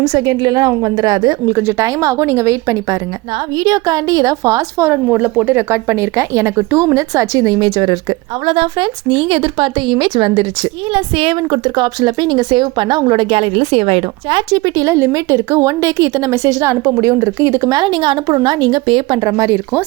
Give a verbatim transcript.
செகண்ட்லலாம் அவங்க வந்துடாது, உங்களுக்கு கொஞ்சம் டைம் ஆகும், நீங்கள் வெயிட் பண்ணி பாருங்கள். நான் வீடியோக்காண்டி ஏதாவது ஃபாஸ்ட் ஃபார்வர்ட் மோடில் போட்டு ரெக்கார்ட் பண்ணியிருக்கேன். எனக்கு டூ மினிட்ஸ் ஆச்சு இந்த இமேஜ் வர இருக்குது. அவ்வளோதான் ஃப்ரெண்ட்ஸ், நீங்கள் எதிர்பார்த்த இமேஜ் வந்துருச்சு. கீழே சேவ்னு கொடுத்துருக்க ஆப்ஷனில் போய் நீங்கள் சேவ் பண்ணால் உங்களோட கேலரியில் சேவ் ஆகிடும். சாட் ஜிபிடியில் லிமிட் இருக்குது, ஒன் டேக்கு இத்தனை மெசேஜ் தான் அனுப்ப முடியும்னு இருக்குது. இதுக்கு மேலே நீங்கள் அனுப்பணும்னா நீங்கள் பே பண்ணுற மாதிரி இருக்கும்.